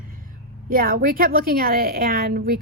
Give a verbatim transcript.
Yeah, we kept looking at it and we